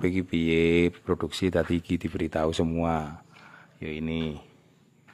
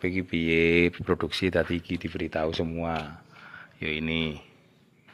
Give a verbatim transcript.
Iki piye produksi tadi iki diberitahu semua. Ya ini